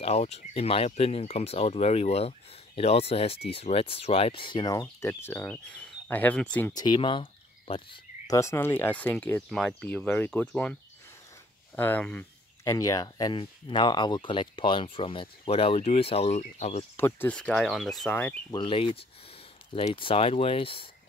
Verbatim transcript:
Out, in my opinion, comes out very well. It also has these red stripes, you know, that uh, I haven't seen Tema, but personally I think it might be a very good one. Um, and yeah, and now I will collect pollen from it. What I will do is I will I will put this guy on the side, will lay it lay it sideways,